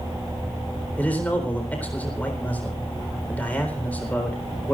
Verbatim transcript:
It is an oval of exquisite white muslin, the diaphanous abode